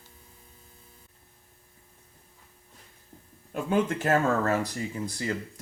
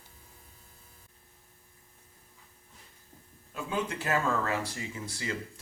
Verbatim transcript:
I've moved the camera around so you can see a